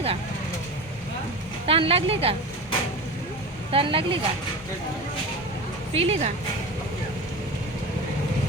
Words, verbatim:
का ताण लागली का ताण लागली का पिली का